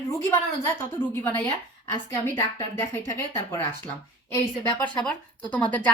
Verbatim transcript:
রুগী বানানো যায় তত রুগী বানাইয়া আজকে আমি ডাক্তার দেখাই থাকে তারপরে আসলাম। এই হচ্ছে ব্যাপার স্যাপার। তো তোমাদের